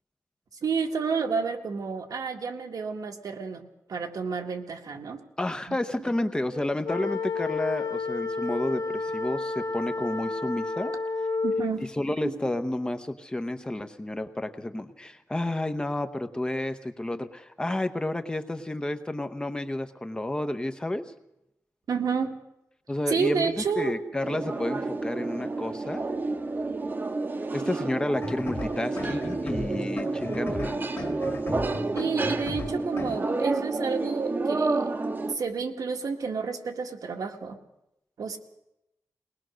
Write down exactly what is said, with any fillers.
Sí, solo lo va a ver como, ah, ya me dio más terreno para tomar ventaja, ¿no? Ajá, exactamente. O sea, lamentablemente Carla, o sea, en su modo depresivo se pone como muy sumisa y Ujú. solo le está dando más opciones a la señora para que sea como, ay, no, pero tú esto y tú lo otro. Ay, pero ahora que ya estás haciendo esto, no, no me ayudas con lo otro, y ¿sabes? Ujú. O sea, y Sí, en de vez de hecho, que Carla se pueda enfocar en una cosa, esta señora la quiere multitasking y chingándole. y, y de hecho como eso es algo que se ve incluso en que no respeta su trabajo. O sea,